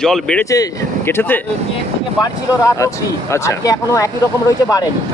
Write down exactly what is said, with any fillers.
জল বেড়েছে গেটেতে বাড়ছিল রাত অবধি, আজকে এখনো একই রকম রয়েছে, বাড়েনি।